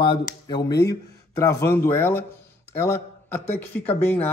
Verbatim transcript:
lado é o meio, travando ela, ela até que fica bem na